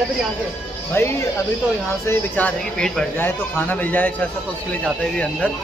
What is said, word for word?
भाई अभी तो यहाँ से विचार है कि पेट भर जाए तो खाना मिल जाए अच्छा सा, तो उसके लिए जाते हैं अंदर।